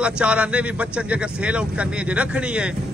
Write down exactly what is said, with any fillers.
चार आने भी बच्चन जे अगर सेल आउट करनी है जे रखनी है